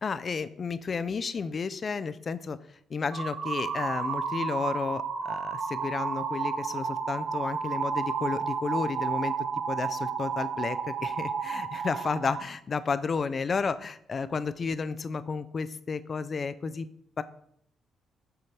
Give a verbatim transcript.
Ah, e, mhmm, i tuoi amici invece, nel senso, immagino che, ehm, molti di loro, uhm, seguiranno quelle che sono soltanto anche le mode di colo di colori del momento, tipo adesso il total black che la fa da da padrone. Loro, ehm, quando ti vedono insomma con queste cose così pa